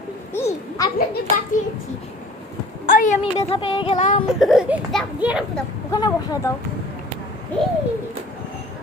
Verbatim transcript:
আপনাকে পাঠিয়েছি। ওই আমি ব্যথা পেয়ে গেলাম। ওখানে বসা দাও।